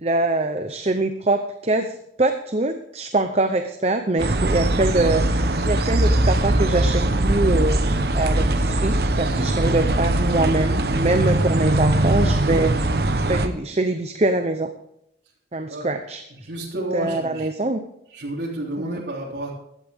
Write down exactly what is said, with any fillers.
La semi-propre, quasi pas toutes, je suis pas encore experte, mais il y a plein de il y a plein de petites affaires que j'achète plus, heu, à l'épicerie parce que je suis capable de le faire moi-même. Même pour mes enfants, je fais je fais des je fais des biscuits à la maison, from Ah, scratch. Tout justement, à je, la je- maison. je voulais te demander par rapport à